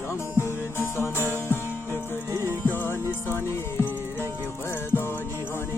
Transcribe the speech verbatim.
रंग निशानी, रंग बदा जिहानी।